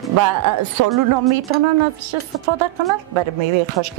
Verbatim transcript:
و سالون ها میتونن ازش استفاده کنن. برای میوه خشک